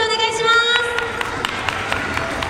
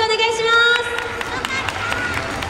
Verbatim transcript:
お願いします。